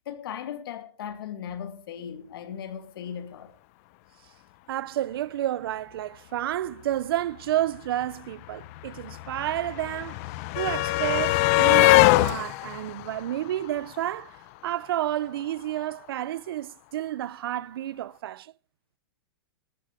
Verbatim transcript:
The kind of depth that will never fail. I never fade at all. Absolutely, you're right. Like France doesn't just dress people; it inspires them to express who they are, and why- maybe that's why, after all these years, Paris is still the heartbeat of fashion.